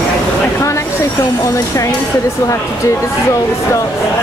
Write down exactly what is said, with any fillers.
I can't actually film on the train, so this will have to do. This is all the stops.